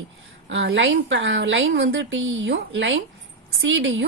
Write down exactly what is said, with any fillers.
line line வந்து டியும் line சிடியும்